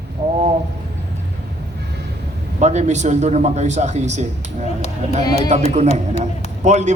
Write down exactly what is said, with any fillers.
O, bagay may sweldo naman kayo sa Akise. Uh, na, naitabi ko na eh. Paul, di